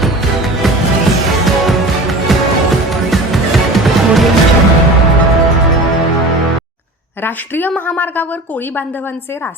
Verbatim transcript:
राष्ट्रीय महामार्गावर कोळी बांधवांचे रास्ते